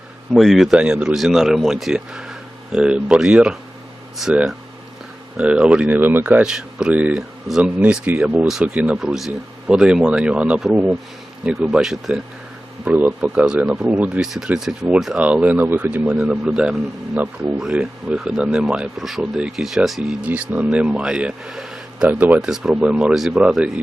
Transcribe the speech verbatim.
Мої вітання, друзі, на ремонті бар'єр. Це аварійний вимикач при низькій або високій напрузі. Подаємо на нього напругу. Як ви бачите, прилад показує напругу двісті тридцять вольт, але на виході ми не наблюдаємо напруги. Виходу немає. Пройшов деякий час, її дійсно немає. Так, давайте спробуємо розібрати